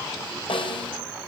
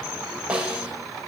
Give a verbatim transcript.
(no speech)